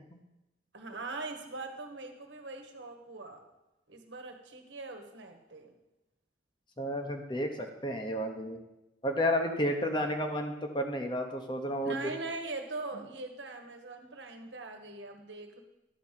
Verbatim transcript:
हाँ, इस बार तो मेरे को भी वही शौक हुआ। इस बार अच्छी की है उसने एक्टिंग। सर देख सकते हैं ये वाली। बट यार अभी थिएटर जाने का मन तो कर नहीं रहा, तो सोच रहा हूँ वो नहीं देख। नहीं, ये तो ये तो अमेजोन प्राइम पे आ गई है, अब देख